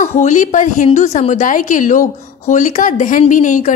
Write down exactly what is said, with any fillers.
होली पर हिंदू समुदाय के लोग होलिका दहन भी नहीं करते।